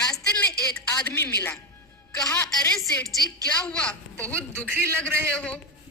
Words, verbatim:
रास्ते में एक आदमी मिला। कहा, अरे सेठ जी क्या हुआ, बहुत दुखी लग रहे हो।